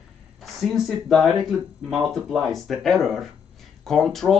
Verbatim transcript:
Since it directly multiplies the error, control